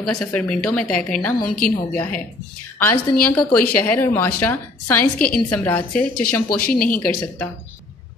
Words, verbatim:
का सफ़र मिनटों में तय करना मुमकिन हो गया है। आज दुनिया का कोई शहर और माशरा साइंस के इन सम्राट से चश्मपोशी नहीं कर सकता।